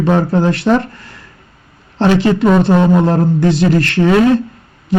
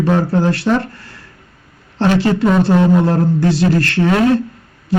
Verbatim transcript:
Arkadaşlar, hareketli ortalamaların dizilişi